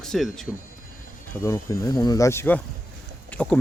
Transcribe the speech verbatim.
글쎄요, 지금 다 넣어놓고 있네. 오늘 날씨가 조금